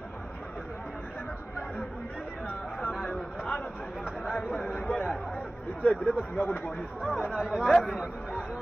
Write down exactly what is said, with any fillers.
Check, let us know what